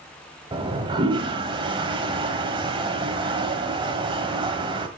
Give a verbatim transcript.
(no speech)